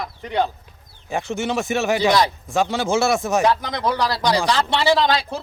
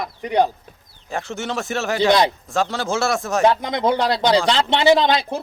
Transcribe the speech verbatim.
serial একশো দুই নম্বর serial ভাই, এটা জাত মানে ভোল্ডার আছে ভাই, জাত মানে ভোল্ডার একবারে, জাত মানে না ভাই